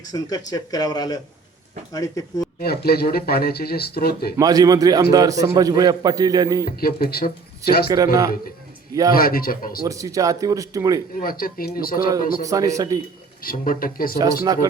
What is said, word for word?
संकट शेतकऱ्यावर आलं आणि ते आपल्या जेवढे पाण्याचे जे स्रोत आहे माजी मंत्री आमदार संभाजीभाई पाटील यांनी शेतकऱ्यांना या वर्षीच्या अतिवृष्टीमुळे नुकसानीसाठी शंभर टक्के शासनाकडे